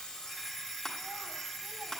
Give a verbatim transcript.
(no speech)